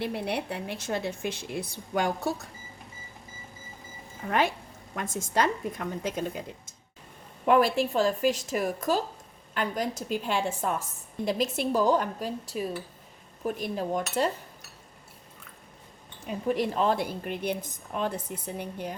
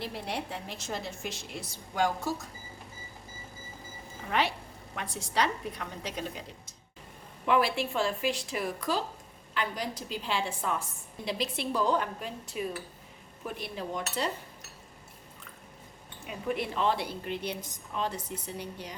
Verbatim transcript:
minutes and make sure the fish is well cooked. Alright, once it's done, we come and take a look at it. While waiting for the fish to cook, I'm going to prepare the sauce. In the mixing bowl, I'm going to put in the water and put in all the ingredients, all the seasoning here.